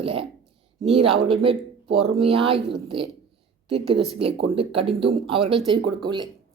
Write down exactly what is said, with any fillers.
நீர் அவர்கள் மேல் பொறுமையாக இருந்து தீர்க்கதரிசிகளை கொண்டு கடிந்தும் அவர்கள் செவி கொடுக்கவில்லை.